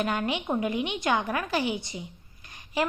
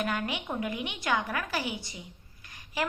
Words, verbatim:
સાધનાને કુંડલિની જાગરણ કહે છે.